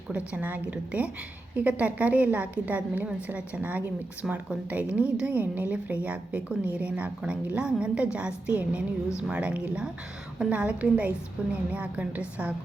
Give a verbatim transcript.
ಕೂಡ ಚೆನ್ನಾಗಿರುತ್ತೆ. ಈಗ ತರಕಾರಿ ಎಲ್ಲ ಹಾಕಿದ್ದಾದಮೇಲೆ ಒಂದ್ಸಲ ಚೆನ್ನಾಗಿ ಮಿಕ್ಸ್ ಮಾಡ್ಕೊತಾ ಇದ್ದೀನಿ. ಇದು ಎಣ್ಣೆಲೇ ಫ್ರೈ ಆಗಬೇಕು, ನೀರೇನು ಹಾಕ್ಕೊಳಂಗಿಲ್ಲ. ಹಂಗಂತ ಜಾಸ್ತಿ ಎಣ್ಣೆನೂ ಯೂಸ್ ಮಾಡೋಂಗಿಲ್ಲ. ಒಂದು ನಾಲ್ಕರಿಂದ ಐದು ಸ್ಪೂನ್ ಎಣ್ಣೆ ಹಾಕೊಂಡ್ರೆ ಸಾಕು.